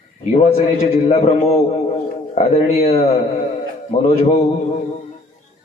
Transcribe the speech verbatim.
युवा सेनेचे जिल्हा प्रमुख आदरणीय मनोज भाऊ,